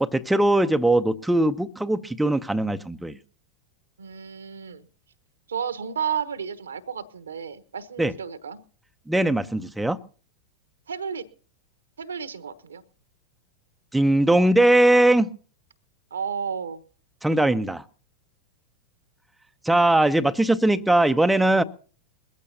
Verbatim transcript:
뭐 대체로 이제 뭐 노트북하고 비교는 가능할 정도예요. 음, 저 정답을 이제 좀 알 것 같은데 네. 말씀드려도 될까요? 네네, 말씀 주세요. 태블릿, 태블릿인 것 같은데요. 딩동댕. 어, 정답입니다. 자, 이제 맞추셨으니까 이번에는